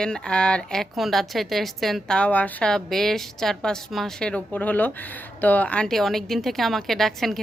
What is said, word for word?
আর এখন রাজশাহীতে এসছেন, তাও আসা বেশ চার পাঁচ মাসের উপর হলো। তো আন্টি অনেক দিন থেকে আমাকে ডাকছেন।